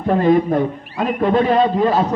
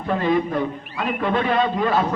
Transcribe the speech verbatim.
येत नाही आणि कबड्डी हा खेळ असा